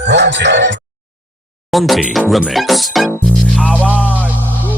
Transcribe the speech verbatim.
Monty Remix.